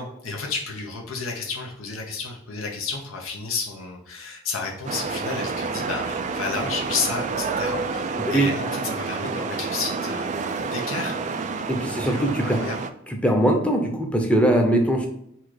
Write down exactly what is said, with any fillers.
Et en fait, tu peux lui reposer la question, lui reposer la question, lui reposer la question pour affiner son sa réponse et au final, elle te dit: «Bah, voilà, change ça» et cetera. Et en fait, ça m'a permis de remettre le site, heu, d'équerre. Et puis c'est surtout que tu perds incroyable. tu perds moins de temps du coup, parce que là, admettons